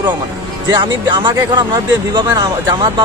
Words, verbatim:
রহমান যে আমি আমাকে এখন আপনার বিএনপি পাবেন জামাত